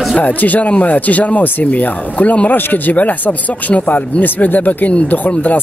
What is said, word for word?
اه التجاره التجاره موسميه، كل مره كتجيب على حسب السوق شنو طالب. بالنسبه دابا كاين دخول المدرسه